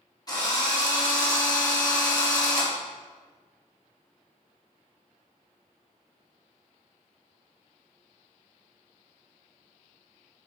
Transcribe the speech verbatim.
(no speech)